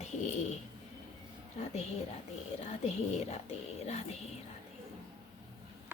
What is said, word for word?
Radhe Radhe Radhe Radhe Radhe Radhe Radhe.